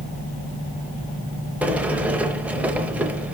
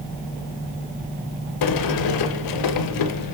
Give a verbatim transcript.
(no speech)